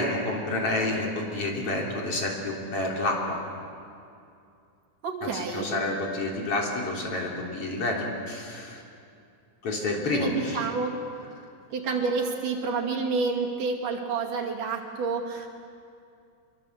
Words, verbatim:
comprerei le bottiglie di vetro, ad esempio per l'acqua. Anziché Okay. usare le bottiglie di plastica, userei le bottiglie di vetro. Questo è il primo. Quindi diciamo che cambieresti probabilmente qualcosa legato